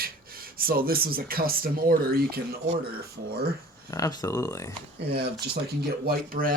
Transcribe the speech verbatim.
So this is a custom order you can order for. Absolutely. Yeah, just like you can get white brass.